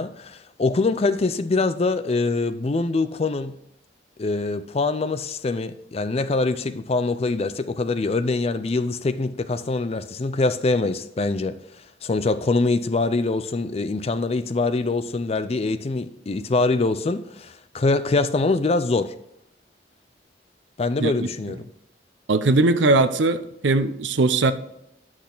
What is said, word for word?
Okulun kalitesi biraz da e, bulunduğu konum, e, puanlama sistemi, yani ne kadar yüksek bir puanla okula gidersek o kadar iyi. Örneğin yani bir Yıldız Teknik'le Kastamonu Üniversitesi'ni kıyaslayamayız bence. Sonuç olarak konumu itibariyle olsun, e, imkanları itibariyle olsun, verdiği eğitim itibariyle olsun kıyaslamamız biraz zor. Ben de böyle düşünüyorum. Akademik hayatı hem sosyal